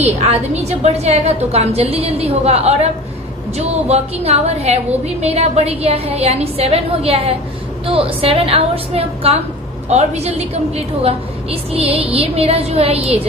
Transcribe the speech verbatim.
आदमी जब बढ़ जाएगा तो काम जल्दी जल्दी होगा। और अब जो वर्किंग आवर है वो भी मेरा बढ़ गया है, यानी सेवन हो गया है, तो सेवन आवर्स में अब काम और भी जल्दी कंप्लीट होगा। इसलिए ये मेरा जो है ये